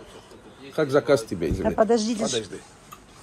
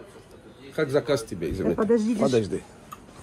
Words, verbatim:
Как заказ тебе, извини. Подожди, подожди.